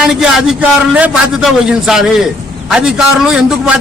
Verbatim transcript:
దానికి అధికారులే బాధ్యత వహించాలి. అధికారులు ఎందుకు